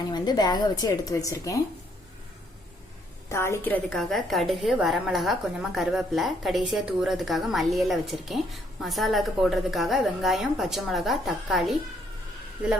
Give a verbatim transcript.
வந்து வேக வச்சு எடுத்து வச்சிருக்கேன். தாளிக்கிறதுக்காக கடுகு, வரமிளகா, கொஞ்சமா கருவேப்பிலை, கடைசியா தூறதுக்காக மல்லி எல்லாம் வச்சிருக்கேன். மசாலாக்கு போடுறதுக்காக வெங்காயம், பச்சை மிளகா, தக்காளி, இதுல